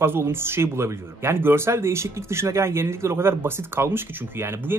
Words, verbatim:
fazla olumsuz şey bulabiliyorum. Yani görsel değişiklik dışında gelen yenilikler o kadar basit kalmış ki çünkü yani bu